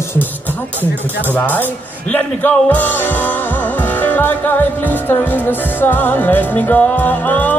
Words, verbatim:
She's starting to cry. Let me go on, like I glister in the sun. Let me go on.